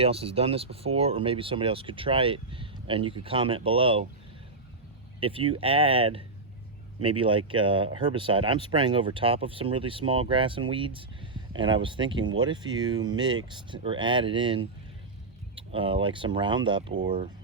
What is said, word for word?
else has done this before, or maybe somebody else could try it, and you could comment below. If you add maybe like uh, herbicide, I'm spraying over top of some really small grass and weeds, and I was thinking, what if you mixed or added in uh, like some Roundup or